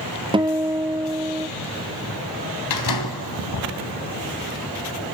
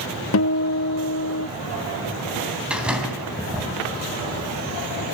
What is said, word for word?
(no speech)